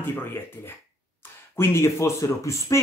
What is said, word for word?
antiproiettile, quindi che fossero più spessi